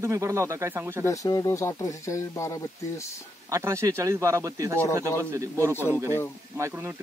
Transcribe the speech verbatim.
तुम्ही भरला होता काय सांगू शकता? बेसल डोस अठराशे चाळीस बारा बत्तीस अठराशे चाळीस बारा बत्तीस अशी खतं बसलेली बोरोकॉल वगैरे मायक्रोन्यूट्रिएंट